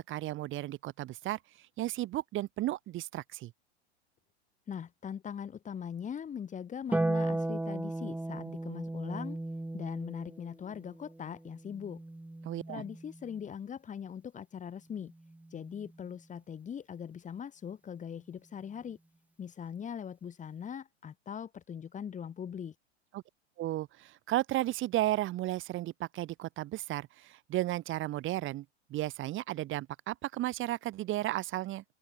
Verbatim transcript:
karya modern di kota besar yang sibuk dan penuh distraksi? Nah, tantangan utamanya menjaga makna asli tradisi saat dikemas ulang dan menarik minat warga kota yang sibuk. Oh ya, Tradisi sering dianggap hanya untuk acara resmi, jadi perlu strategi agar bisa masuk ke gaya hidup sehari-hari, misalnya lewat busana atau pertunjukan di ruang publik. oh gitu. Kalau tradisi daerah mulai sering dipakai di kota besar dengan cara modern, biasanya ada dampak apa ke masyarakat di daerah asalnya?